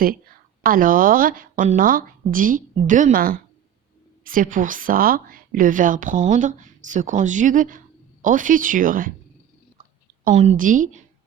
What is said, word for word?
c'est. Alors, on a dit demain. C'est pour ça, le verbe prendre se conjugue au futur. On dit